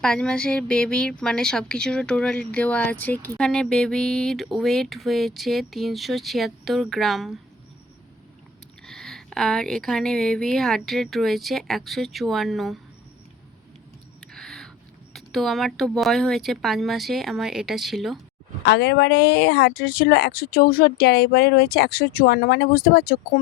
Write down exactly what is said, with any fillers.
পাঁচ মাসের বেবির মানে সবকিছুর টোটাল দেওয়া আছে। এখানে বেবির ওয়েট হয়েছে তিনশো ছিয়াত্তর গ্রাম, আর এখানে বেবির হার্ট রেট রয়েছে একশো চুয়ান্ন। তো আমার তো বয় হয়েছে পাঁচ মাসে, আমার এটা ছিল। আগের বারে হার্ট রেট ছিল একশো চৌষট্টি আর এবারে রয়েছে একশো চুয়ান্ন, মানে বুঝতে পারছো